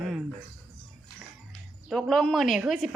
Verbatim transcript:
ตกลงมื้อนี้คือสิ